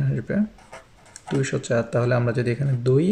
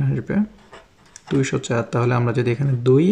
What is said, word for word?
আসবে দুইশো চার। তাহলে আমরা যদি এখানে দুই